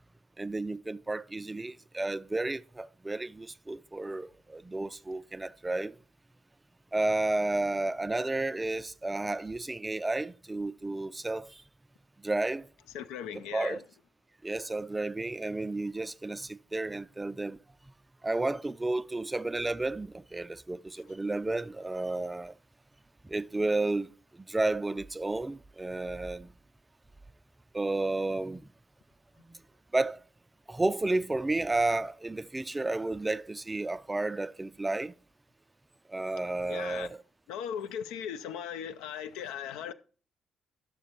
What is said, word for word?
and then you can park easily. Uh, very very useful for uh, those who cannot drive. Uh, another is uh, using A I to to self drive the Self-driving, yeah. cars. Yes, self driving. I mean, you just gonna sit there and tell them, I want to go to Seven Eleven. Okay, let's go to Seven Eleven. Uh, it will drive on its own, and um, but hopefully for me, uh, in the future, I would like to see a car that can fly. Uh, Yeah. Now we can see some. I I, thi- I heard